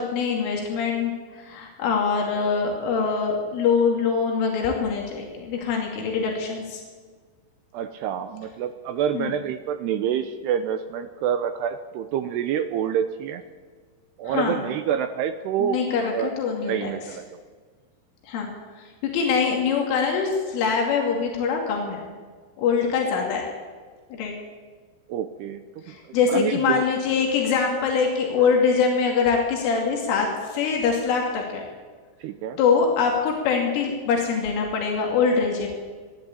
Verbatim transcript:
अपने इन्वेस्टमेंट और loan loan वगैरह होने चाहिए दिखाने के लिए डिडक्शंस। अच्छा, मतलब अगर मैंने कहीं पर निवेश या इन्वेस्टमेंट कर रखा है तो तो मेरे लिए ओल्ड अच्छी है, और अगर हाँ नहीं कर रखा है तो नहीं कर रखा तो न्यू नहीं में टैक्स। चला जाऊँ। हाँ, क्योंकि नए न्यू का ना जो स्लैब है वो भी थोड़ा कम है, ओल्ड का ज़्यादा है, राइट। ओके, तो जैसे अभी कि दो मान लीजिए एक एग्जांपल है कि ओल्ड रिजर्व में अगर आपकी सैलरी सात से दस लाख तक है ठीक है। तो आपको ट्वेंटी परसेंट देना पड़ेगा ओल्ड रिजर्व।